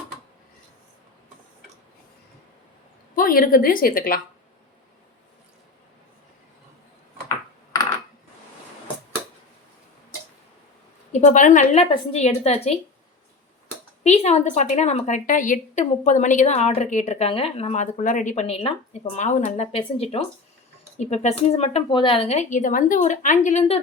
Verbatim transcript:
இப்போ இருக்கிறதையும் சேர்த்துக்கலாம். இப்போ பாருங்க நல்லா பிசைஞ்சு எடுத்தாச்சு. பீஸா வந்து பார்த்தீங்கன்னா நம்ம கரெக்டாக எட்டு முப்பது மணிக்கு தான் ஆர்டர் கேட்டிருக்காங்க. நம்ம அதுக்குள்ளே ரெடி பண்ணிடலாம். இப்போ மாவு நல்லா பிசைஞ்சிட்டோம். இப்போ பிசைஞ்சு மட்டும் போதாதுங்க. இதை வந்து ஒரு அஞ்சுலேருந்து